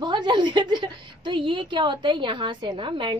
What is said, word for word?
बहुत जल्दी। तो ये क्या होता है, यहाँ से ना